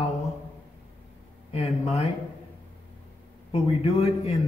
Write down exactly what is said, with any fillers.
power and might, but we do it in